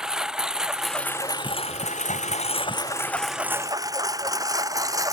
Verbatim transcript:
(no speech)